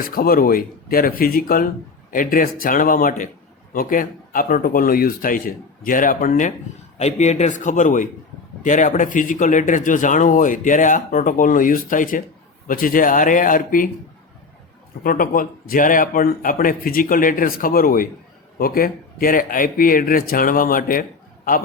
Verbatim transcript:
ખબર હોય ત્યારે ફિઝિકલ એડ્રેસ જાણવા માટે ઓકે આ પ્રોટોકોલનો યુઝ થાય છે. જ્યારે આપણને આઈપી એડ્રેસ ખબર હોય ત્યારે આપણે ફિઝિકલ એડ્રેસ જો જાણવું હોય ત્યારે આ પ્રોટોકોલનો યુઝ થાય છે. પછી જે આર એ આર પી પ્રોટોકોલ, જ્યારે આપણ આપણે ફિઝિકલ એડ્રેસ ખબર હોય ઓકે ત્યારે આઈપી એડ્રેસ જાણવા માટે